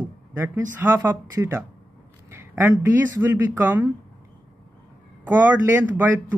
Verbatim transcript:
that means half of theta, and this will become chord length by two.